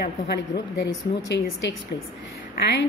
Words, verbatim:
alcoholic group, there is no changes takes place. And